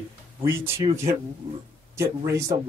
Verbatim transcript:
we too get get raised up